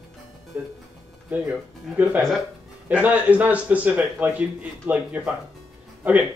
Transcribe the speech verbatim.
It, there you go. You go to fast. It? It's yeah. not. It's not specific. Like you. It, like you're fine. Okay.